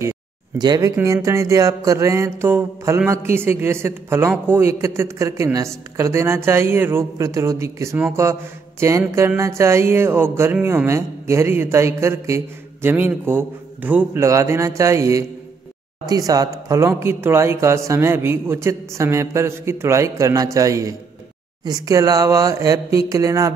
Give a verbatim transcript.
जैविक नियंत्रण यदि आप कर रहे हैं तो फल मक्खी से ग्रसित फलों को एकत्रित करके नष्ट कर देना चाहिए। रोग प्रतिरोधी किस्मों का चयन करना चाहिए और गर्मियों में गहरी जुताई करके जमीन को धूप लगा देना चाहिए। साथ ही साथ फलों की तुड़ाई का समय भी उचित समय पर उसकी तुड़ाई करना चाहिए। इसके अलावा एपिक्लेना